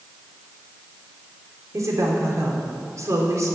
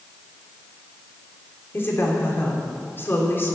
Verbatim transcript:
Isabel got up, slowly